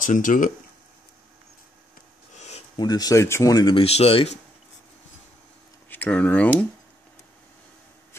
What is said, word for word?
into it. We'll just say twenty to be safe. Let's turn her on.